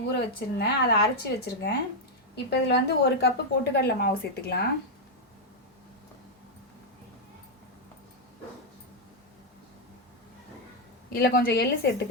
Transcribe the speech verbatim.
ஊற வச்சுருந்தேன், அதை அரைச்சி வச்சுருக்கேன். இப்போ இதில் வந்து ஒரு கப்பு பொட்டுக்கடலை மாவு சேர்த்துக்கலாம். இதில் கொஞ்சம் எள்ளு சேர்த்துக்கலாம்.